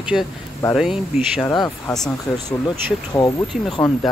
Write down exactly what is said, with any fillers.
که برای این بیشرف حسن خرس‌الله چه تابوتی میخوان